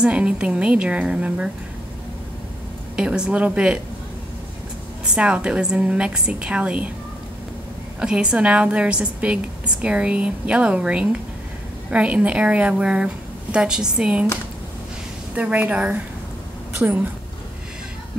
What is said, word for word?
wasn't anything major, I remember. It was a little bit south. It was in Mexicali. Okay, so now there's this big, scary yellow ring right in the area where Dutch is seeing the radar plume.